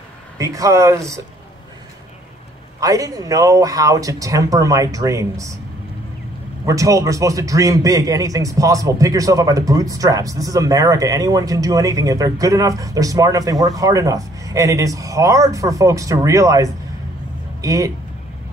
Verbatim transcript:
because I didn't know how to temper my dreams. We're told we're supposed to dream big, anything's possible, pick yourself up by the bootstraps. This is America, anyone can do anything. If they're good enough, they're smart enough, they work hard enough. And it is hard for folks to realize it